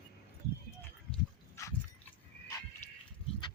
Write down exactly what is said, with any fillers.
(no speech)